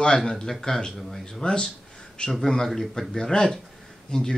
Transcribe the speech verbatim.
Важно для каждого из вас, чтобы вы могли подбирать индивидуально